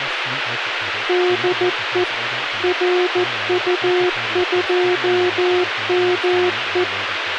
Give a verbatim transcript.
Thank you.